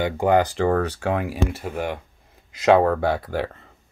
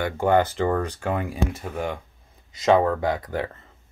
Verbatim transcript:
the glass doors going into the shower back there.